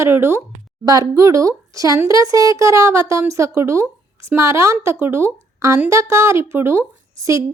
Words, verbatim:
భర్గుడు చంద్రశేఖరావతంసకుడు స్మరాంతకుడు అంధకారిపుడు సిద్ధ